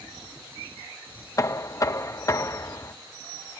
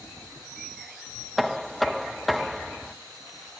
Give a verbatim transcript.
(no speech)